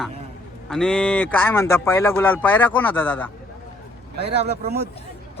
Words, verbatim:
आणि काय म्हणता पहिला गुलाल पायरा कोण होता दादा? पायरा आपला प्रमोद